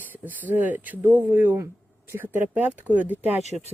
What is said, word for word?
з чудовою психотерапевткою, дитячою